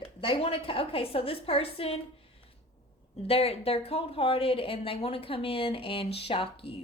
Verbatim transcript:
They want to, okay, so this person, they're, they're cold-hearted and they want to come in and shock you.